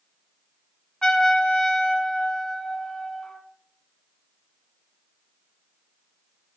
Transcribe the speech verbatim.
(no speech)